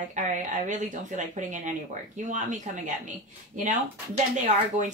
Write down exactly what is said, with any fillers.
like, all right, I really don't feel like putting in any work. You want me, come and get me, you know? Then they are going